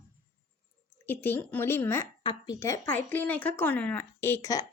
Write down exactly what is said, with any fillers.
ඉතින් මුලින්ම අපිට පයිප් ක්ලීනර් එකක් ඕන වෙනවා. ඒක